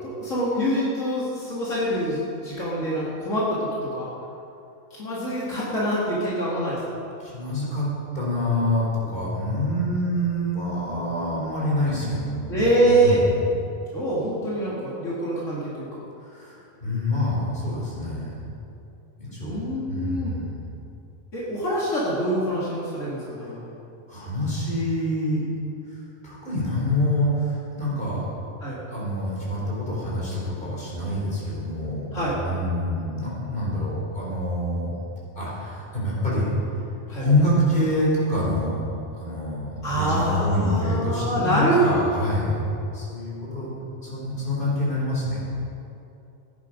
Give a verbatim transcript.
その友人と過ごされる時間でなんか困った時とか、気まずかったなっていう経験はあんまないですか？気まずかったなとか、うーん、まあ、あんまりないっすね。ええ。じゃあ、ほんとになんか良好な関係というか。うん、まあ、そうですね。一う応、うーん。ん。え、お話だとどういうお話をされるんですか？大体。話、特に何も、なんか、はい。あの、決まったことを話したりとかはしないんですけども、はい。うーん、ななんだろう、あの、あ、でもやっぱりはい。音楽系とかの、あの、友人が多いので、どうしてああ、もなるほなんか、はい、そういうこと、そのその関係になりますね。